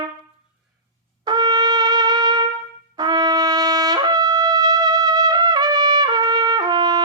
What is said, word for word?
(no speech)